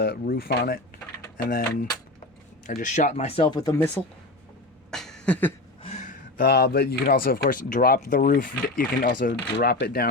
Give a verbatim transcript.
the roof on it, and then I just shot myself with a missile. uh, but you can also, of course, drop the roof. You can also drop it down